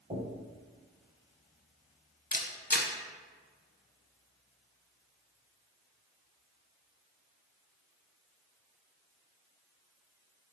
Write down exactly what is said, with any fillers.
(no speech)